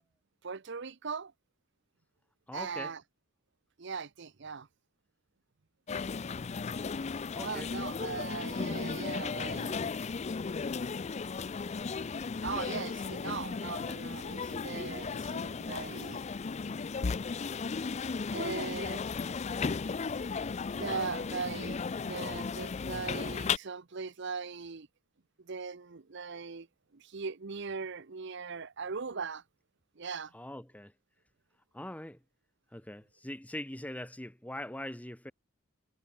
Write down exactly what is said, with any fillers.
Puerto Rico. Oh, okay. Uh, yeah, I think yeah. Well, no, uh, yeah, yeah. Oh yes, no, no, no, no. Uh, uh, yeah, like, uh, like someplace like then like here near near Aruba. Yeah. Oh, okay. All right. Okay. So, so you say that's your why? Why is your favorite?